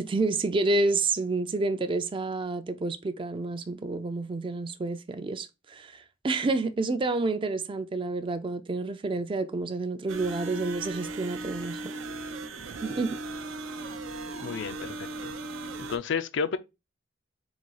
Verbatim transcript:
Si si quieres, mm, si te interesa, te puedo explicar más un poco cómo funciona en Suecia y eso. Es un tema muy interesante, la verdad, cuando tienes referencia de cómo se hace en otros lugares donde se gestiona todo mejor. Muy bien, perfecto. Entonces, ¿qué opinas